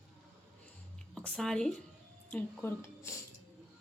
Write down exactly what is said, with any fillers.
ఒకసారి కొరకు